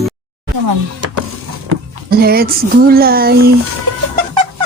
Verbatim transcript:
Let's gulay.